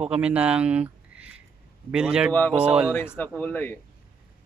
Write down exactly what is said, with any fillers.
po kami ng billiard ball. Tuwa ko sa orange na kulay eh.